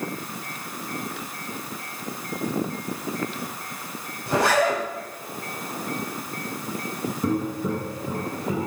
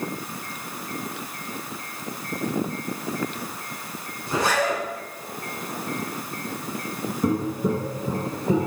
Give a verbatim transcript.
(no speech)